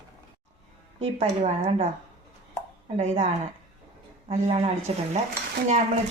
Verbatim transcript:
ഈ പരുവാണ്. കണ്ടോ കണ്ടോ ഇതാണ് നല്ലോണം അടിച്ചിട്ടുണ്ട്. പിന്നെ നമ്മൾ